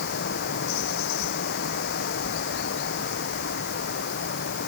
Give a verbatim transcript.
(no speech)